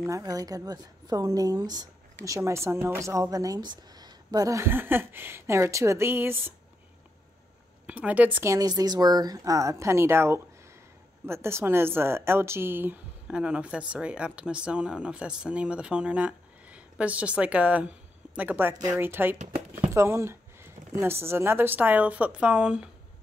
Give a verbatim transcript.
I'm not really good with phone names. I'm sure my son knows all the names. But uh, there were two of these. I did scan these. These were uh, pennied out. But this one is a L G, I don't know if that's the right Optimus Zone. I don't know if that's the name of the phone or not. But it's just like a like a BlackBerry type phone. And this is another style flip phone.